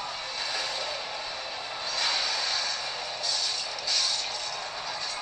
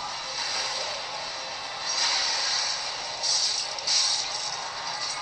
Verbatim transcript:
(no speech)